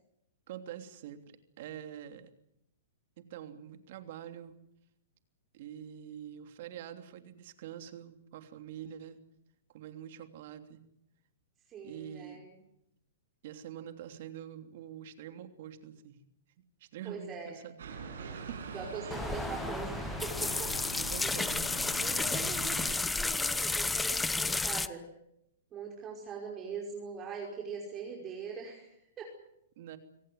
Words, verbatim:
Acontece sempre. É, Então, muito trabalho e o feriado foi de descanso com a família, comendo muito chocolate. Sim, E, né? e a semana tá sendo o extremo oposto, assim. Pois Extremamente é. cansativa. Pior que eu sinto a mesma coisa. Inclusive, eu tô muito cansada. Muito cansada mesmo. Ah, eu queria ser herdeira. Né?